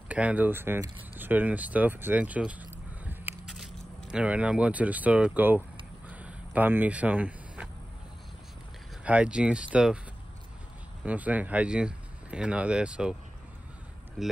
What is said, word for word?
candles and certain stuff, essentials. And right now I'm going to the store, go buy me some hygiene stuff. You know what I'm saying? Hygiene and all that. So